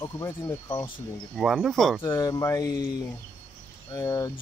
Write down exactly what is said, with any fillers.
occupied in the counseling. Wonderful. But, uh, my uh,